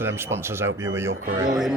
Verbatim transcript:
them sponsors help you with your career?